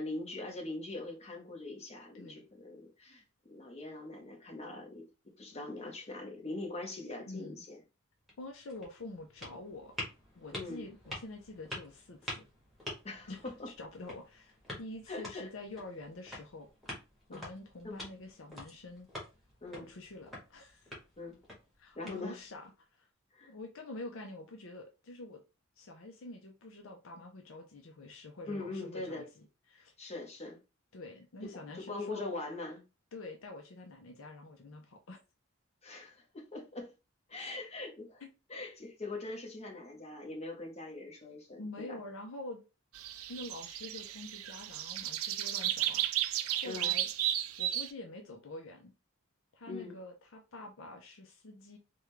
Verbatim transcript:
邻居，而且邻居也会看顾着一下，邻居可能老爷老奶奶看到了你，你不知道你要去哪里，邻里关系比较近一些。嗯、光是我父母找我，我记、嗯、我现在记得就有四次，就找不到我。第一次是在幼儿园的时候，我们同班那个小男生嗯出去了，嗯，然后我好傻，我根本没有概念，我不觉得，就是我小孩子心里就不知道爸妈会着急这回事，或者老师会着急，嗯、是是，对，那个小男生就光顾着玩嘛，对，带我去他奶奶家，然后我就跟他跑了。结果真的是去他奶奶家了，也没有跟家里人说一声。没有，然后那个老师就通知家长，然后满世界乱找啊。后来、嗯、我估计也没走多远，他那个、嗯、他爸爸是司机，